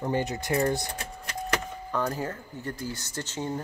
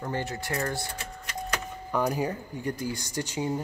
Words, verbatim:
or major tears on here. You get the stitching